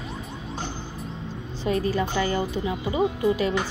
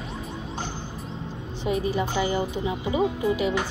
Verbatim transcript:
so ఇది ఇలా fry అవుతున్నప్పుడు టూ టేబుల్